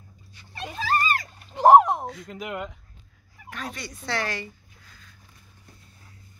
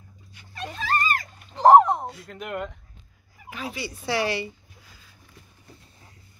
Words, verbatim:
Whoa! You can do it. Go Bitsy.